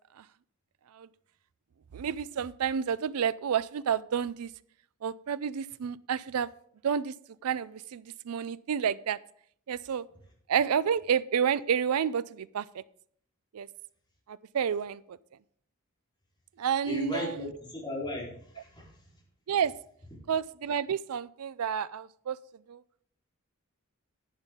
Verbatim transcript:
I would maybe sometimes I'll just be like, oh, I shouldn't have done this, or probably this m- I should have done this to kind of receive this money, things like that. Yeah, so I, I think a, a rewind a rewind button would be perfect. Yes, I prefer a rewind button. A And rewind um, button so that why? yes, because there might be some things that I was supposed to do